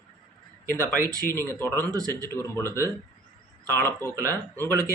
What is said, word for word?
இந்த பயிற்சி நீங்கள் தொடர்ந்து செஞ்சுட்டு வரும் பொழுது காலப்போக்கில் உங்களுக்கே